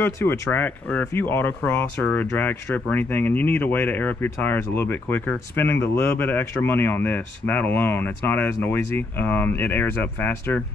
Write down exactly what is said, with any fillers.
Go to a track, or if you autocross or a drag strip or anything and you need a way to air up your tires a little bit quicker, spending the little bit of extra money on this, that alone, it's not as noisy, um, it airs up faster.